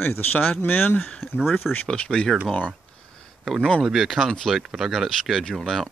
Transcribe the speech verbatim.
Hey, the sidemen and the roofer are supposed to be here tomorrow. That would normally be a conflict, but I've got it scheduled out.